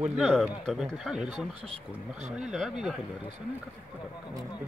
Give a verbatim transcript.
لا بطبيعه الحال العريسه ما خصهاش تكون، ما خصها الا غبي ياخذ العريسه انا كتبقى